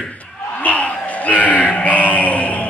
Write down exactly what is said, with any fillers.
Motley Moe!